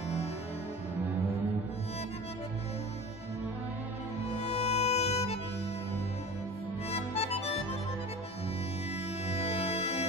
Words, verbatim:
(no speech)